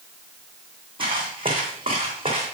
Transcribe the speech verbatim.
(no speech)